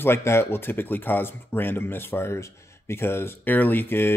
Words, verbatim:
like that will typically cause random misfires because air leakage